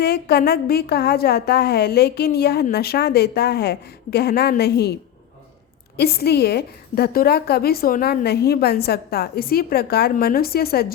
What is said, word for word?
इसे कनक भी कहा जाता है, लेकिन यह नशा देता है, गहना नहीं। इसलिए धतूरा कभी सोना नहीं बन सकता। इसी प्रकार मनुष्य सज्जन